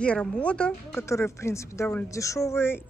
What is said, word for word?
Вера Мода, которые, в принципе, довольно дешевые.